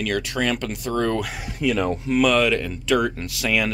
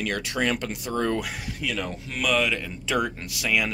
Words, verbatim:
and you're tramping through, you know, mud and dirt and sand